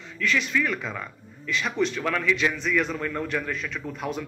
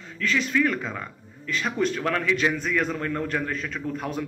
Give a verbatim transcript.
यह फील करान यह हेको वन हे जेन जी यस वन नव जनरेशन टू थाउजेंड